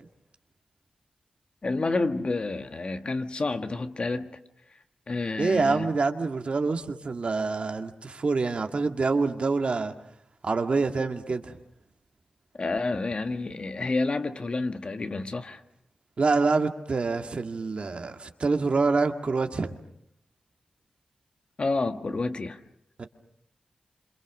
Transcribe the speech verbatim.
المغرب آه، كانت صعبة تاخد تالت. ليه يا عم؟ دي آه، عدت البرتغال، وصلت ال- للتوب فور يعني. اعتقد دي اول دولة عربية تعمل كده. آه، يعني هي لعبت هولندا تقريبا صح؟ لا، لعبت آه، في ال في التالت والرابع لعبت كرواتيا. اه كرواتيا.